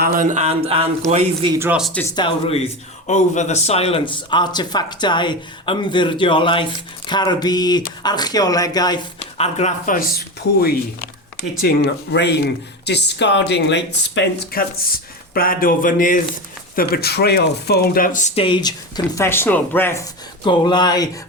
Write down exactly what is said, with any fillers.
Alan and and gweiddi dros distawrwydd over the silence, arteffactau, ymddiriolaeth, carbi, archeolegaeth, argraffais pwy, hitting rain, discarding late spent cuts, brad o fynydd, the betrayal, fold out stage, confessional breath, golau,